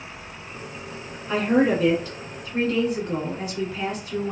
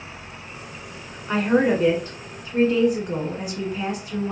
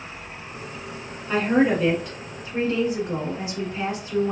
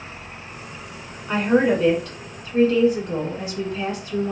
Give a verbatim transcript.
I heard of it three days ago as we passed through